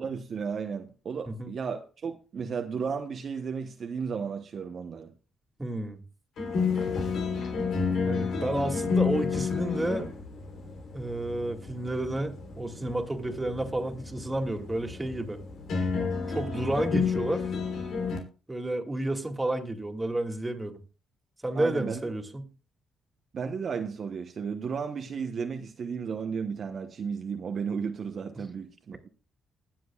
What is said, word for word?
üstüne aynen. O Hı da hı. ya çok mesela durağan bir şey izlemek istediğim zaman açıyorum onları. Hmm. Yani ben aslında o ikisinin de e, filmlerine, o sinematografilerine falan hiç ısınamıyorum. Böyle şey gibi. Çok durağan geçiyorlar. Böyle uyuyasın falan geliyor. Onları ben izleyemiyorum. Sen Aynen nerelerini ben seviyorsun? bende de aynısı oluyor işte böyle durağan bir şey izlemek istediğim zaman diyorum bir tane açayım izleyeyim. O beni uyutur zaten büyük ihtimal.